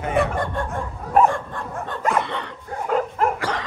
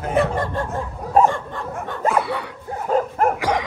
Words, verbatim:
Hey, yeah.